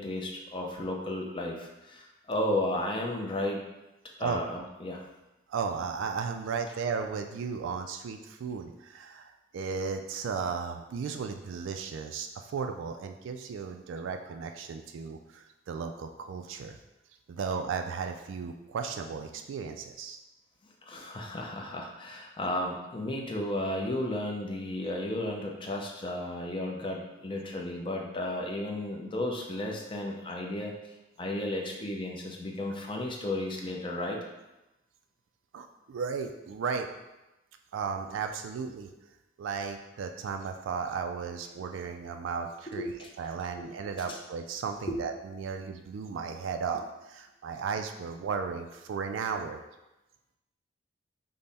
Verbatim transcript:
taste of local life. Oh, I am right. Oh, Uh, yeah. oh, I, I- I'm right there with you on street food. It's um, usually delicious, affordable, and gives you a direct connection to the local culture. Though I've had a few questionable experiences. um, me too. Uh, you learn the uh, you learn to trust uh, your gut literally, but uh, even those less than ideal ideal experiences become funny stories later, right? Right, right. Um, absolutely. Like the time I thought I was ordering a mild curry in Thailand and ended up with something that nearly blew my head off. My eyes were watering for an hour.